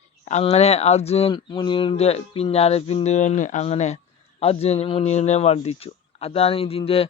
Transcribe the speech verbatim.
അങ്ങനെ അർജുനൻ മുനിയുടെ പിന്നാലെ പിന്തുടർന്ന് അങ്ങനെ അർജുനൻ മുനിയെ വർദ്ധിച്ചു. അതാണ് ഇതിൻ്റെ